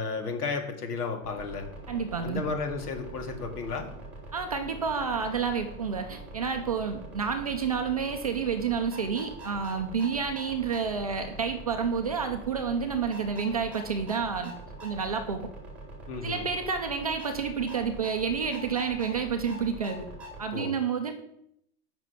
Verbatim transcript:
வெங்காய பச்சடிலாம் வைப்பாங்கல்ல. கண்டிப்பாங்க. அந்த மாரிலாம் எதுவும் சேர்த்து கூட சேர்த்து வைப்பீங்களா? ஆ கண்டிப்பா அதெல்லாம் வைப்போங்க. ஏன்னா இப்போ நான்வெஜ்னாலுமே சரி, வெஜ்னாலும் சரி, ஆ பிரியாணின்ற டைப் வரும்போது, அது கூட வந்து நம்மளுக்கு இந்த வெங்காய பச்சடி தான் கொஞ்சம் நல்லா போகும். சில ம்ஹ்ம். பேருக்கு அந்த வெங்காய பச்சடி பிடிக்காது. இப்ப என்னையே எடுத்துக்கலாம். எனக்கு வெங்காய பச்சடி பிடிக்காது. ஓ! அப்டின்னும்போது